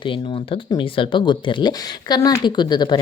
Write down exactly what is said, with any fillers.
ಎನ್ನುವಂಥದ್ದು ನಿಮಗೆ ಸ್ವಲ್ಪ ಗೊತ್ತಿರಲಿ. ಕರ್ನಾಟಕ ಯುದ್ಧದ ಪರಿ